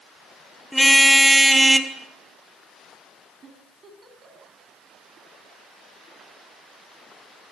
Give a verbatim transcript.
(no speech)